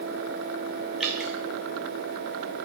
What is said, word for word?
(no speech)